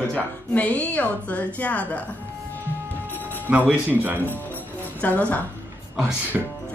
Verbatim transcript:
折价？没有折价的。那微信转你？转多少？二十。